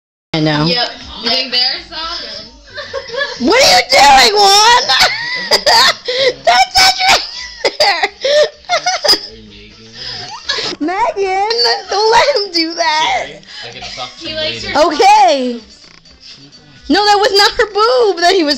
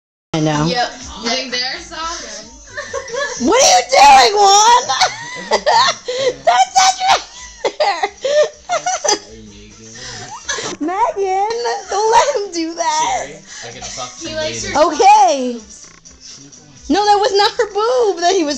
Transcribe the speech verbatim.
I know. Yep. You think they're soft? What are you doing, Juan? Don't touch right there. Megan, don't let him do that. He likes your okay. No, that was not her boob that he was